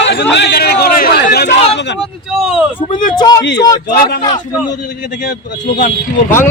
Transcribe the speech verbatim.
শুভেন্দু চোর, শুভেন্দু চোর, জয় বাংলা। শুভেন্দু দেখে স্লোগান কি বলবো?